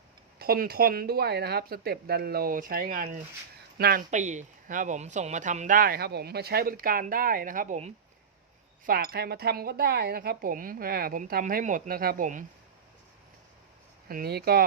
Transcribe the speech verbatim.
ทนทนด้วยนะครับสเต็ปดันโลใช้งานนานปีนะครับผมส่งมาทำได้ครับผมมาใช้บริการได้นะครับผมฝากใครมาทำก็ได้นะครับผมอ่าผมทำให้หมดนะครับผมอันนี้ก็